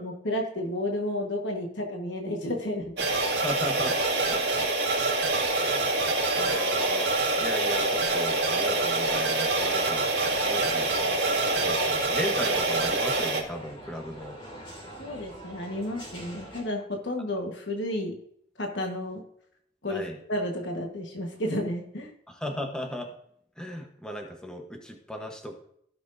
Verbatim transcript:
もう暗くてボールもどこに行ったか見えない状態なんで。いやいや、本当ありがとうございます。レンタルとかもありますよね、多分クラブの。そうですね、ありますね。ただほとんど古い方のゴルフクラブとかだったりしますけどね。まあなんかその打ちっぱなしと